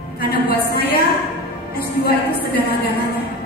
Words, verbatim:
Karena buat saya S dua itu sederhana-sederhananya.